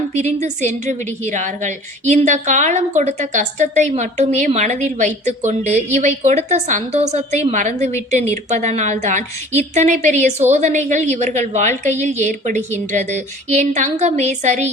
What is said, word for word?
பிரிந்து சென்று விடுகிறார்கள். இந்த காலம் கொடுத்த கஷ்டத்தை மட்டுமே மனதில் வைத்து கொண்டு இவை கொடுத்த சந்தோஷத்தை மறந்துவிட்டு நிற்பதனால்தான் இத்தனை பெரிய சோதனைகள் இவர்கள் வாழ்க்கையில் ஏற்படுகின்றது. என் தங்கமே, சரி,